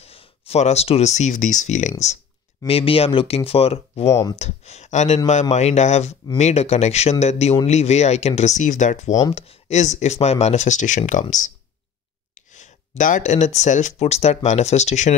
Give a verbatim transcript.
for us to receive these feelings. Maybe I'm looking for warmth, and in my mind I have made a connection that the only way I can receive that warmth is if my manifestation comes. That in itself puts that manifestation